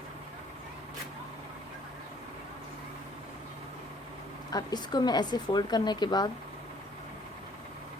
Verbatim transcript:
अब इसको मैं ऐसे फोल्ड करने के बाद